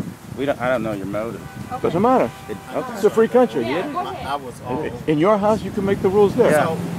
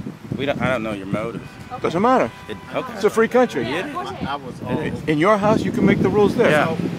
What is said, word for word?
We don't. I don't know your motive. Okay. Doesn't matter. It, okay. It's a free country. Yeah, go ahead. I, I was all in, in your house, you can make the rules there. Yeah.